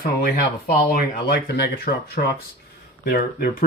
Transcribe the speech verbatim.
Definitely have a following. I like the Megatruck trucks. They're they're pretty